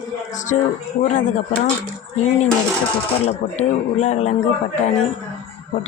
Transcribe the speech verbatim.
next ஊறினதுக்கப்புறம் evening எடுத்து குக்கரில் போட்டு உருளைக்கிழங்கு பட்டாணி போட்டு